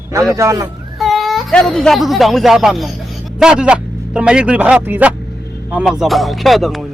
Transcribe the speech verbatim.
আমি যাওয়ার না এ তুই যা তুই যা আমি যাওয়া পার না যা তুই যা তোর মাইয়ে গুলি ভাড়া তুই যা আমাকে যাবার খেয়ে দাও